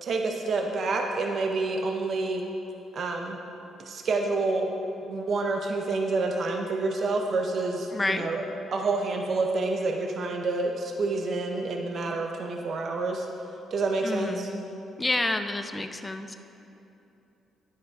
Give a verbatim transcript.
take a step back and maybe only um, schedule one or two things at a time for yourself versus right. you know, a whole handful of things that you're trying to squeeze in in the matter of twenty-four hours. Does that make mm-hmm. sense? Yeah, that does make sense.